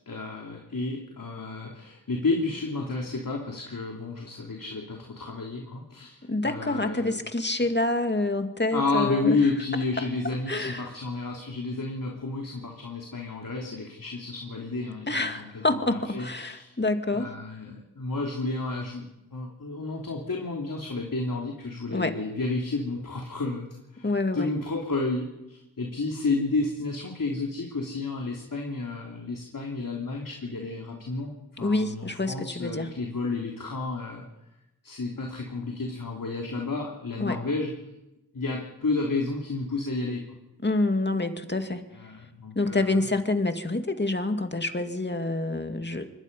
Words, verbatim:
Heu et heu, les pays du sud m'intéressaient pas parce que bon, je savais que j'allais pas trop travailler, quoi. D'accord, ah tu avais ce Heu cliché-là, heu, en tête, Ah, beh, heu? oui et puis j'ai des amis qui sont partis en Erasmus j'ai des amis de ma promo qui sont partis en Espagne et en Grèce et les clichés se sont validés, hein, ils ont ils ont quasiment rien fait. D'accord. Heu, moi je voulais un je on on entend tellement de bien sur les pays nordiques que je voulais Ouais. aller vérifier de mon propre, heu, Ouais, ouais, de mon ouais. propre œil et puis c'est une destination qui est exotique aussi, hein, l'Espagne, heu, l'Espagne et l'Allemagne, je peux y aller rapidement. Enfin, Oui, en je vois ce que tu France, veux dire. avec les vols et les trains, heu, c'est pas très compliqué de faire un voyage là-bas. La Ouais. Norvège, il y a peu de raisons qui nous poussent à y aller, quoi. Mmh, non, mais tout à fait. Heu, donc Donc tu avais une heu certaine maturité déjà, hein, quand tu as choisi, heu, je